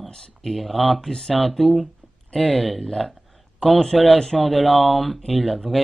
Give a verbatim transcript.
et remplissant tout, est la consolation de l'âme et la vraie